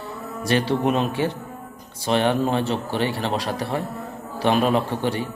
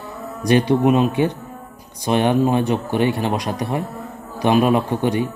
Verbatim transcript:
যেহেতু গুণ অঙ্কের ছয় আর নয় যোগ করে এখানে বসাতে হয়, তো আমরা লক্ষ্য করি